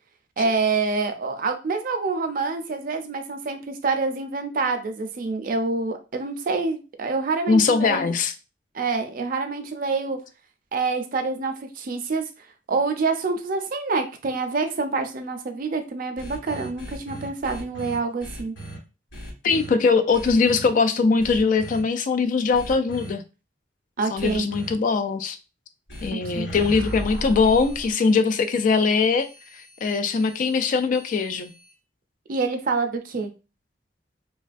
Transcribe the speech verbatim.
É, o- al- mesmo algum romance, às vezes, mas são sempre histórias inventadas, assim, eu, eu não sei, eu Não raramente são leio, reais. é, eu raramente leio é, histórias não fictícias ou de assuntos assim, né, que tem a ver, que são parte da nossa vida, que também é bem bacana, eu nunca tinha pensado em ler algo assim. Sim, porque eu- outros livros que eu gosto muito de ler também são livros de autoajuda. São Ok, livros muito bons. E ok. tem um livro que é muito bom, que se um dia você quiser ler, é, chama Quem Mexeu no Meu Queijo. E ele fala do quê?